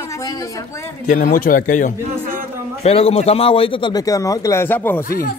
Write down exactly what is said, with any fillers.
puede, no se puede. Tiene mucho de aquello. Pero como está más aguadito, tal vez queda mejor que la de sapo, o sí.